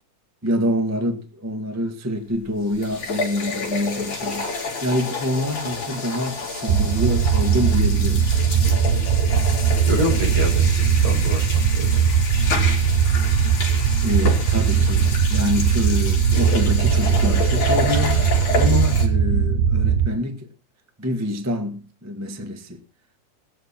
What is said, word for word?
Ya da onları onları sürekli doğruya yönlendirmeye çalışıyorum. Yani bu konuda artık daha sabırlı oldum diyebilirim. Görüyor musun peki yani istihdam ulaşacak böyle? Ee, tabii ki. Yani e, okuldaki çocuklara çok fazla ama e, öğretmenlik bir vicdan e, meselesi.